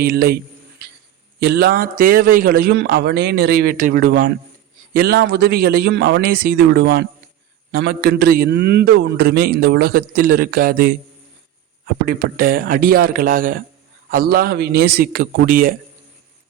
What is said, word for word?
இல்லை. எல்லா தேவைகளையும் அவனே நிறைவேற்றி விடுவான். எல்லா உதவிகளையும் அவனே செய்து விடுவான். நமக்கென்று எந்த ஒன்றுமே இந்த உலகத்தில் இருக்காது. அப்படிப்பட்ட அடியார்களாக அல்லாஹ்வை நேசிக்கக்கூடிய